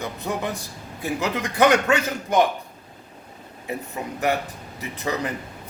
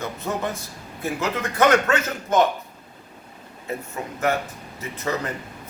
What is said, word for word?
The absorbance can go to the calibration plot, and from that determine